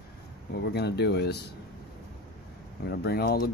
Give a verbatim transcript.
what we're gonna do is I'm gonna bring all the